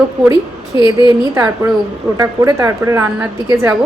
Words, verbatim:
করি, খেয়ে দিয়ে নিই, তারপরে ওটা করে তারপরে রান্নার দিকে যাব।